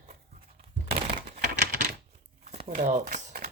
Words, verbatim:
What else?